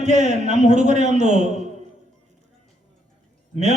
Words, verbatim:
ನಮ್ಮ ಹುಡುಗರೇ ಒಂದು